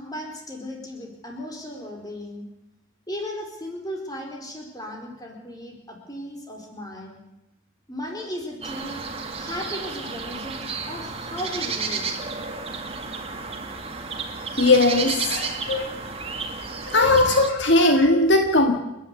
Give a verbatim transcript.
combine stability with emotional well-being. Even a simple financial planning can create a peace of mind. Money is a tool, happiness is the result of how we live. Yes, I also think that com-